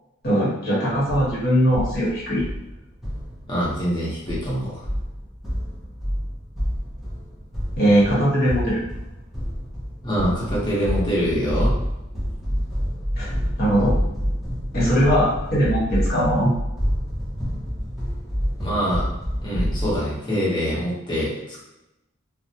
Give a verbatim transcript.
だから、じゃあ高さは自分の背より低い？うん、全然低いと思う。えー、片手で持てる？うん、片手で持てるよ。なるほど。え、それは手で持って使うもの？まあ、うん、そうだね。手で持って